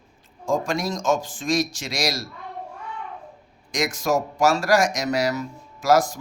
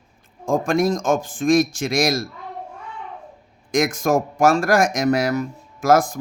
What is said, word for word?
opening off switch rail एक सौ पंद्रह एम एम प्लस